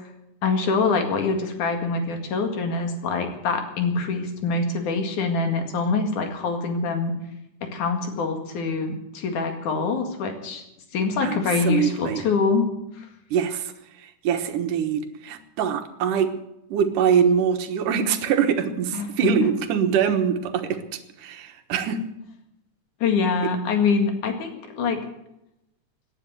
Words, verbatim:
I'm sure like what you're describing with your children is like that increased motivation, and it's almost like holding them accountable to to their goals, which seems like a very useful Absolutely. tool. Yes, yes, indeed. But I would buy in more to your experience, feeling condemned by it. Yeah, I mean, I think like